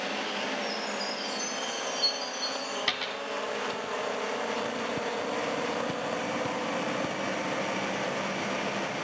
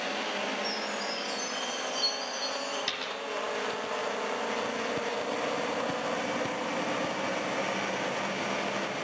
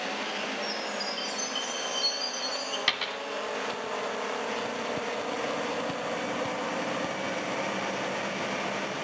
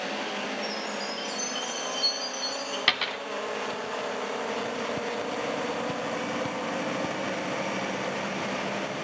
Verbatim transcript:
(no speech)